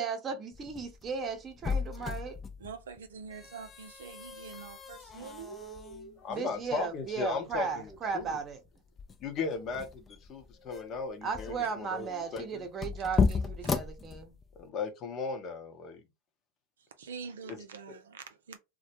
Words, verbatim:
ass up. You see he's scared. She trained him right. Motherfuckers in here talking shit. He getting on personal. I'm Bitch, not yeah, talking yeah, shit. I'm cry, talking cry about it. You getting mad because the truth is coming out. Like, I swear I'm not mad. She did a great job getting you together, King. Like, come on now. Like, she ain't doing the job.